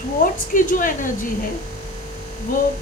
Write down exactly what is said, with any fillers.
thoughts की जो energy है वो